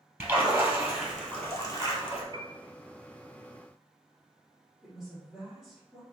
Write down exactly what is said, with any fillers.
It was a vast